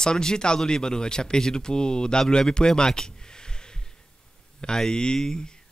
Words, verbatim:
só no digital do Líbano. Eu tinha perdido pro W M e pro E M A C. Aí